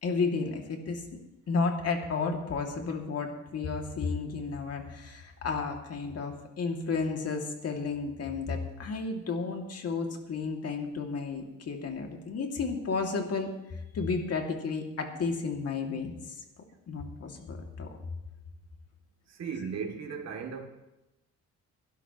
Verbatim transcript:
everyday life. It is not at all possible what we are seeing in our uh, kind of influencers telling them that I don't show screen time to my kid and everything. It's impossible to be practically, at least in my way, it's po- not possible at all. See, lately the kind of